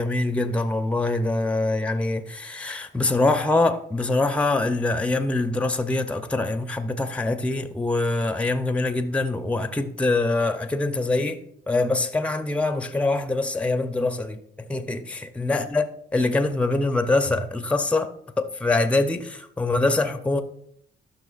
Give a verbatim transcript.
جميل جدا والله ده. يعني بصراحة بصراحة الأيام الدراسة ديت أكتر أيام حبيتها في حياتي، وأيام جميلة جدا. وأكيد أكيد أنت زيي، بس كان عندي بقى مشكلة واحدة بس أيام الدراسة دي. النقلة اللي كانت ما بين المدرسة الخاصة في إعدادي والمدرسة الحكومة